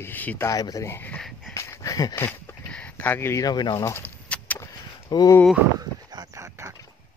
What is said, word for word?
ขี่ตายไปซะนี่คากิลีเนาะพี่น้องเนาะโอ้คักคักคัก